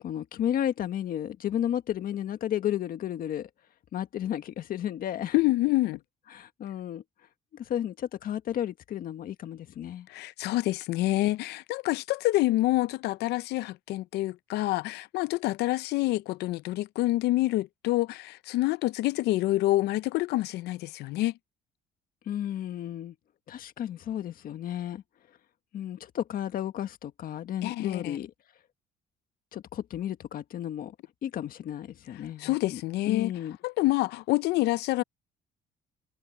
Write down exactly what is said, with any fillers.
この決められたメニュー、自分の持ってるメニューの中でぐるぐるぐるぐる回ってるような気がするんで、うんうん。うん。なんかそういう風にちょっと変わった料理作るのもいいかもですね。そうですね。なんか一つでもちょっと新しい発見っていうか、まあ、ちょっと新しいことに取り組んでみると、その後次々いろいろ生まれてくるかもしれないですよね。うーん、確かにそうですよね。うん、ちょっと体を動かすとか、れえん料え。理ちょっと凝ってみるとかっていうのもいいかもしれないですよね、ほんとに。そうですね。うん。あと、まあ、お家にいらっしゃる